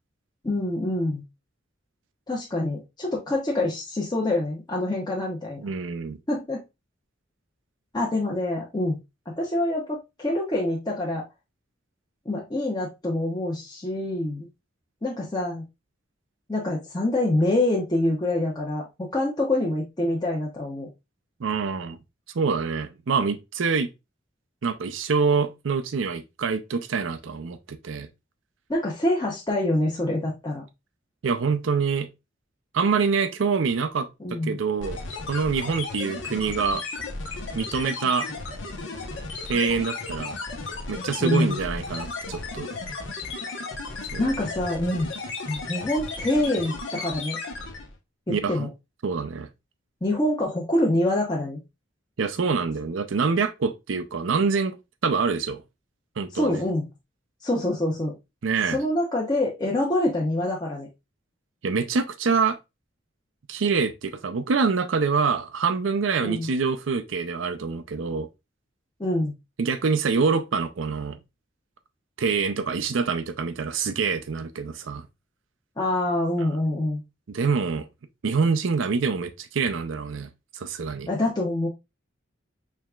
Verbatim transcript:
うんうん。確かに。ちょっと勘違いしそうだよね。あの辺かなみたいうな。ん。あ、でもね、うん。私はやっぱ兼六園に行ったから、ま、いいなとも思うし、なんかさ、なんか三大名園っていうぐらいだから、他んとこにも行ってみたいなとは思う。ああ、そうだね。まあ三つ、なんか一生のうちには一回行っときたいなとは思ってて。なんか制覇したいよね、それだったら。いや、本当に、あんまりね、興味なかったけうん。ど、この日本っていう国が認めた庭園だったら、めっちゃすごいんうん。じゃないかなってちょっと、そう。なんかさ、うん。日本庭園だからね、言いや、っても。そうだね。日本が誇る庭だからね。いや、そうなんだよね。だって何百個っていうか、何千個多分あるでしょ。本当はそう、ね。うん。そうそうそうそう。ねえ。その中で選ばれた庭だからね。いや、めちゃくちゃ綺麗っていうかさ、僕らの中では半分ぐらいはうん。日常風景ではあると思うけど、うん。逆にさ、ヨーロッパのこの庭園とか石畳とか見たらすげえってなるけどさ、ああ、うんうんうん。でも、日本人が見てもめっちゃ綺麗なんだろうね。さすがに。あ、だと思う。